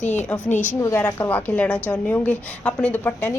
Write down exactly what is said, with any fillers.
ਤੁਸੀਂ ਫਿਨਿਸ਼ਿੰਗ ਵਗੈਰਾ ਕਰਵਾ ਕੇ ਲੈਣਾ ਚਾਹੁੰਦੇ ਹੋਗੇ ਆਪਣੇ ਦੁਪੱਟਿਆਂ ਦੀ